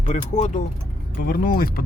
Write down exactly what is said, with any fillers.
переходу, повернулись,